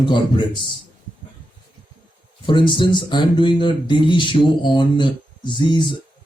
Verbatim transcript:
corporates. For instance, I am doing a daily show on Zee's